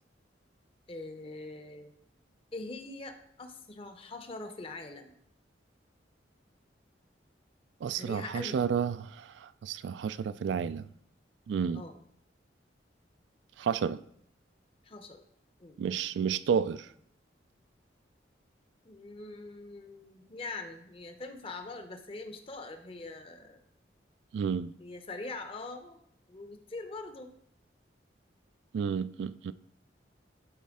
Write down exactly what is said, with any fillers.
آه، ايه هي اسرع حشرة في العالم؟ أسرع سريعة قوي. حشرة أسرع حشرة في العالم. مم. اه. حشرة. حشرة. مم. مش مش طائر. مم، يعني هي تنفع برضه، بس هي مش طائر. هي مم. هي سريعة اه وبتطير برضه. مم. مم. مم.